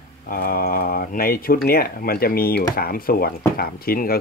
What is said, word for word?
ในชุดนี้มันจะมีอยู่สามส่วนสามชิ้นก็